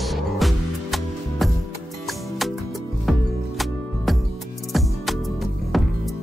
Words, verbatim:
(no speech)